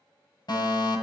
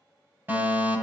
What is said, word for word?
(no speech)